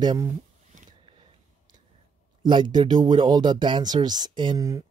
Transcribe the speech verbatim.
them like they do with all the dancers in